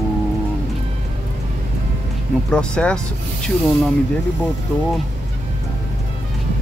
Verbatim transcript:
no processo, tirou o nome dele e botou